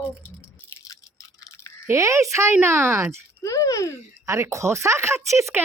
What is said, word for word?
এই সাইনাজ, আরে খসা খাচ্ছিস কেন?